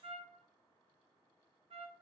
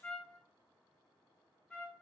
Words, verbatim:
(no speech)